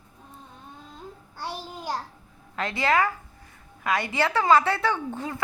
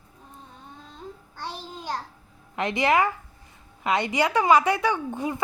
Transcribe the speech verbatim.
idea idea তো মাথায় তো ঘুর